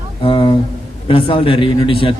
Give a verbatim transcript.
uh, berasal dari Indonesia